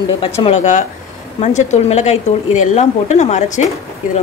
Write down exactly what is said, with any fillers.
பச்சை மிளகா, மஞ்சத்தூள், மிளகாய் தூள் இதெல்லாம் போட்டு நம்ம அரைச்சி இதில்